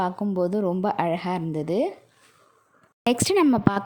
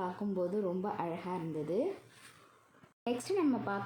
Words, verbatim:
பார்க்கும்போது ரொம்ப அழகாக இருந்தது. நெக்ஸ்ட்டு நம்ம பார்க்க